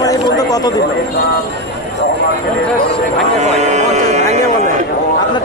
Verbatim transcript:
এই বলতে কত দিন ভাঙে বলে আপনার